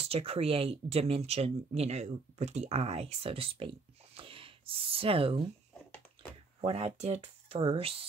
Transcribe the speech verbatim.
to create dimension, you know, with the eye, so to speak. So, what I did first